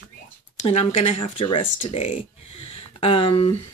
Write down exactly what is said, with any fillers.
and I'm going to have to rest today. Um,